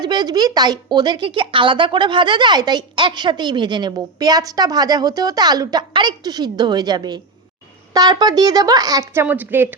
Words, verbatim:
বেচবি, তাই ওদেরকে কি আলাদা করে ভাজা যায়, তাই একসাথেই ভেজে নেব। পেঁয়াজটা ভাজা হতে হতে আলুটা আরেকটু সিদ্ধ হয়ে যাবে। তারপর দিয়ে দেবো এক চামচ গ্রেট